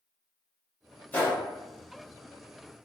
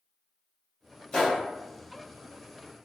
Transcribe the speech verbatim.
(no speech)